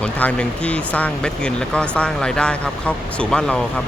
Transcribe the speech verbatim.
หนทางหนึ่งที่สร้างเม็ดเงินแล้วก็สร้างรายได้ครับเข้าสู่บ้านเราครับ